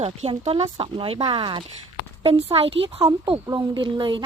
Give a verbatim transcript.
เหลือเพียงต้นละสองร้อยบาทเป็นไซส์ที่พร้อมปลูกลงดินเลย